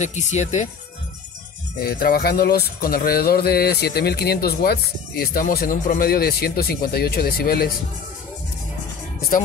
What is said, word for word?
equis siete, eh, trabajándolos con alrededor de siete mil quinientos watts y estamos en un promedio de ciento cincuenta y ocho decibeles.